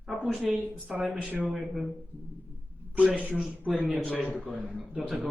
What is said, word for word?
a później starajmy się jakby przejść już płynnie do, do tego